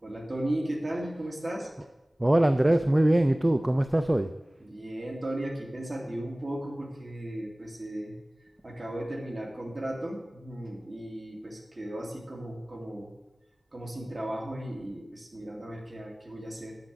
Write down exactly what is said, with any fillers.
Hola Tony, ¿qué tal? ¿Cómo estás? Hola Andrés, muy bien. ¿Y tú? ¿Cómo estás hoy? Bien, Tony, aquí pensativo un poco porque pues eh, acabo de terminar contrato mm, y pues quedo así como, como, como sin trabajo y, y, pues mirando a ver qué, qué voy a hacer.